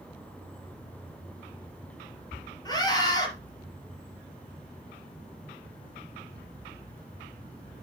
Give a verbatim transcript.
(no speech)